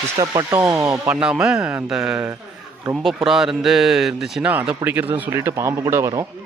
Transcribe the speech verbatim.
Disturb மட்டும் பண்ணாமல் அந்த ரொம்ப புறா இருந்து இருந்துச்சுன்னா அதை பிடிக்கிறதுன்னு சொல்லிட்டு பாம்பு கூட வரும்.